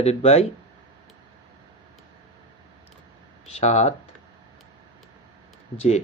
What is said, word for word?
Divided by সাত J.